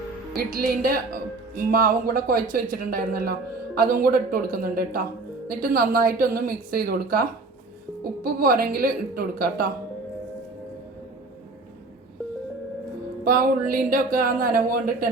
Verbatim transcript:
ഇഡ്ഡലീൻ്റെ മാവും കൂടെ കുഴച്ച് വെച്ചിട്ടുണ്ടായിരുന്നല്ലോ, അതും കൂടെ ഇട്ട് കൊടുക്കുന്നുണ്ട് കേട്ടോ. എന്നിട്ട് നന്നായിട്ടൊന്ന് മിക്സ് ചെയ്ത് കൊടുക്കുക. ഉപ്പ് പോരെങ്കിൽ ഇട്ട് കൊടുക്കുക കേട്ടോ. അപ്പോൾ ആ ഉള്ളിൻ്റെ ഒക്കെ ആ നനവ് കൊണ്ടിട്ട്